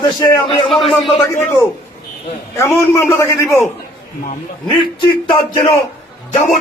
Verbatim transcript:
দেশে আমি এমন মামলা তাকে দিব এমন মামলা তাকে দিব নিশ্চিত তার যেন যাবতীয়